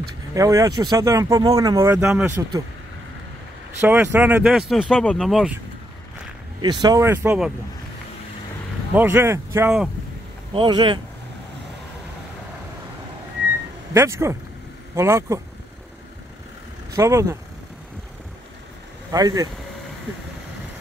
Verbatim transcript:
Evo ja ću sad da vam pomognem, ove dame su tu. S ove strane desno je slobodno, može. I sa ove je slobodno. Može, ćao, može. Dečko, polako. Slobodno. Ajde.